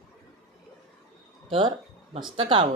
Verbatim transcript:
तर मस्तकावर